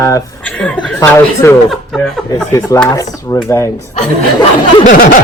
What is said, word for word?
How to? Yeah. It's his last revenge.